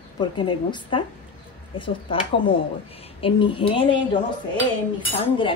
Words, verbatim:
porque me gusta. Eso está como en mis genes, yo no sé, en mi sangre.